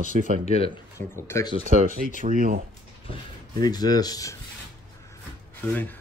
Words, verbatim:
Let's see if I can get it. Something called Texas toast. It's real. It exists. See?